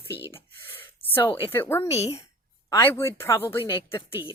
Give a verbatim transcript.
feed. So if it were me, I would probably make the feed.